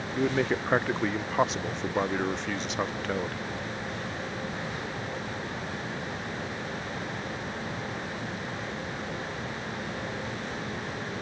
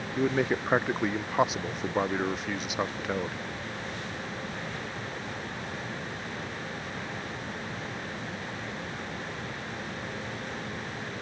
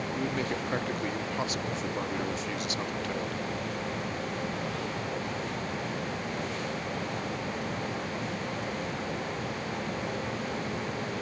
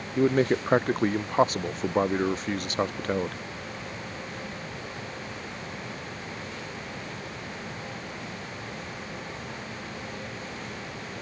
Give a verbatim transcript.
It would make it practically impossible for Barbie to refuse his hospitality.